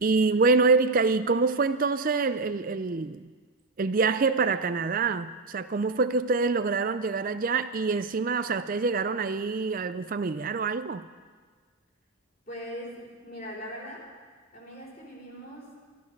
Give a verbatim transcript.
Y bueno, Erika, ¿y cómo fue entonces el, el- el- el viaje para Canadá? O sea, ¿cómo fue que ustedes lograron llegar allá y encima, o sea, ustedes llegaron ahí a algún familiar o algo? Pues mira, la verdad, amigas, que vivimos